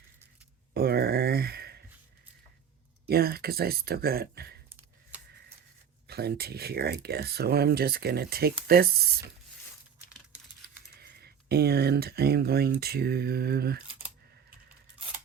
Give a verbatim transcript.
Or, yeah, because I still got plenty here, I guess. So I'm just going to take this, and I'm going to